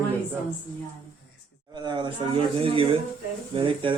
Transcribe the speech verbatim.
insansın yani. Evet arkadaşlar gördüğünüz gibi börekler